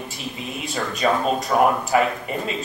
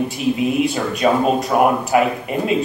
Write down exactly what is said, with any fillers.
T Vs or Jumbotron type image